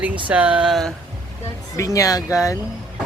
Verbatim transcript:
Sa Binyagan.